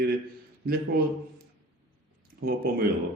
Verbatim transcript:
для кого помилував.